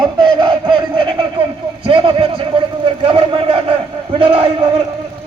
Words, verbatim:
ഒന്നേകാൽ കോടി ജനങ്ങൾക്കും ക്ഷേമ പെൻഷൻ കൊടുക്കുന്ന ഒരു ഗവൺമെന്റാണ് പിണറായി